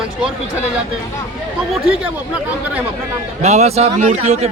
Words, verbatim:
और पीछे ले जाते हैं, तो वो ठीक है, वो अपना काम कर रहे हैं, हम अपना काम कर रहे हैं। बाबा साहब मूर्तियों के